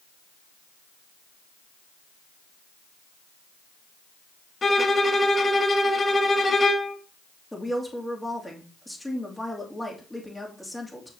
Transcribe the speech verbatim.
The wheels were revolving, a stream of violet light leaping out of the central